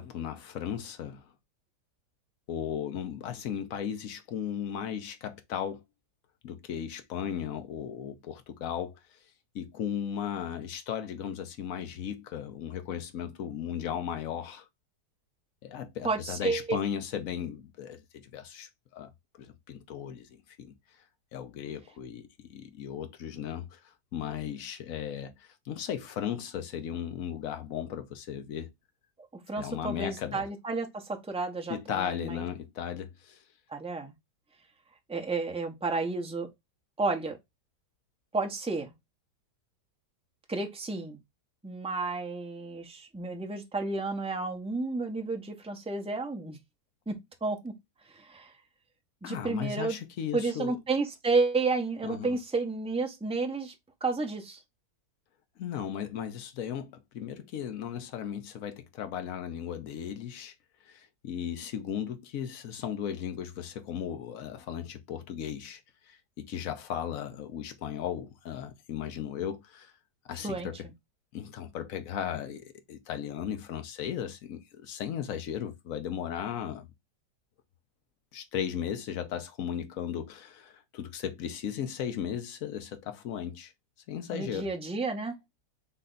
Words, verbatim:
na França, ou num assim, em países com mais capital do que Espanha ou Portugal, e com uma história, digamos assim, mais rica, um reconhecimento mundial maior. Eh, ape Pode apesar da ser. Espanha ser bem eh, ter diversos, ah, por exemplo, pintores, enfim, El Greco e e e outros, né, mas, eh, não sei, França seria um um lugar bom para você ver. O É França uma talvez, meca da Itália Itália está saturada já também, Itália, mas né, Itália. Itália é é é um paraíso. Olha, pode ser. Creio que sim, mas meu nível de italiano é A um, meu nível de francês é A um. Então, de Ah, mas primeira acho que por isso eu não isso pensei ain eu não aham. pensei nisso neles por causa disso. Não, mas mas isso daí é um primeiro que não necessariamente você vai ter que trabalhar na língua deles, e segundo que s são duas línguas, você como, eh, falante de português, e que já fala o espanhol, hã, imagino eu, assim, pra pe Fluente. então, pra pegar i italiano e francês, assim, sem exagero, vai demorar uns três meses, você já tá se comunicando tudo que você precisa, em seis meses você você tá fluente, sem No dia exagero. a dia, né.